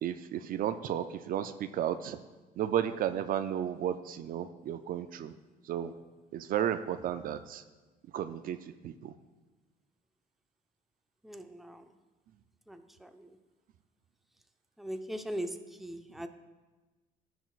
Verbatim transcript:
if if you don't talk, if you don't speak out, nobody can ever know what you know you're going through. So it's very important that you communicate with people. Mm, no, actually, communication is key. I